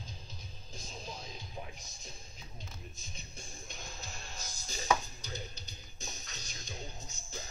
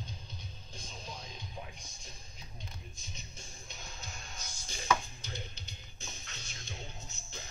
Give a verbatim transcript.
So my advice to you is to stay ready, cause you know who's back.